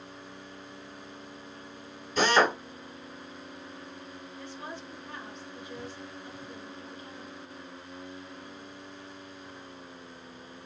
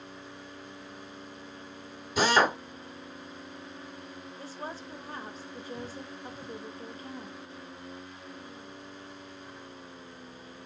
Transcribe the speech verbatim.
This was perhaps the Joseph of the biblical account.